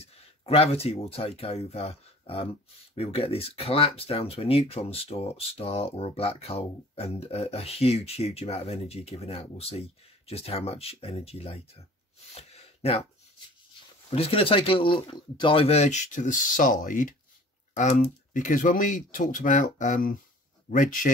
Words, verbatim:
gravity will take over. Um, we will get this collapse down to a neutron star, star or a black hole, and a, a huge, huge amount of energy given out. We'll see just how much energy later. Now, I'm just going to take a little diverge to the side, um, because when we talked about um, redshift,